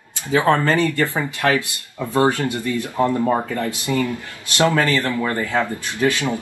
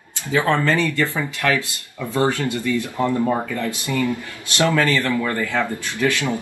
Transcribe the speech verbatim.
There are many different types of versions of these on the market. I've seen so many of them where they have the traditional